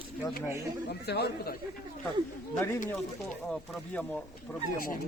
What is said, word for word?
над нею. Вам цигарку дати? Так, на рівні отако проб'ємо, проб'ємо.